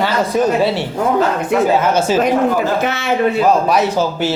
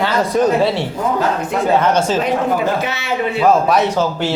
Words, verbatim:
หากระซื้อได้นี่หากระซื้อหากระซื้อไปนุ่งกับกายดูดิว้าวไปสองปี